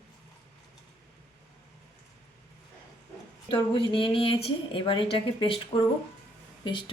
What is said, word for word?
তরমুজ নিয়ে নিয়েছি, এবার এটাকে পেস্ট করব। পেস্ট